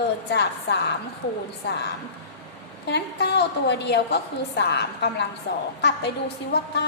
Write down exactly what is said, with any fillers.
เกิดจากสามคูณสามฉะนั้นเก้าตัวเดียวก็คือสามกำลังสองกลับไปดูซิว่า